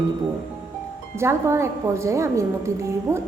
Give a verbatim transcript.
নিব। জাল করার এক পর্যায়ে আমি এর মধ্যে দিয়ে দিব